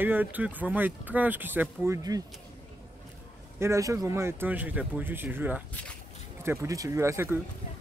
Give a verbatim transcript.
Il y a eu un truc vraiment étrange qui s'est produit. Et la chose vraiment étrange qui s'est produite ce jour-là, qui s'est produite ce jour-là, c'est que